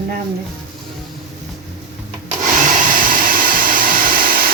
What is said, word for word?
น้ำเลย